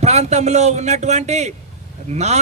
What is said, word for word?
ప్రాంతంలో ఉన్నటువంటి నా